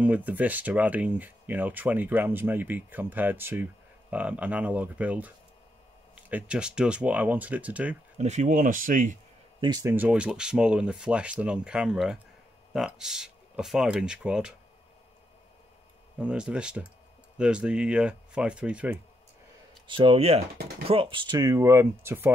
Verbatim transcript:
with the Vista adding, you know, twenty grams maybe compared to um, an analog build, it just does what I wanted it to do. And if you want to see, these things always look smaller in the flesh than on camera. That's a five inch quad, and there's the Vista. There's the uh, five three three. So yeah, props to um, to